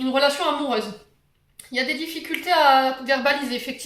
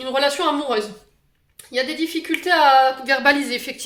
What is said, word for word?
une relation amoureuse. Il y a des difficultés à verbaliser, effectivement.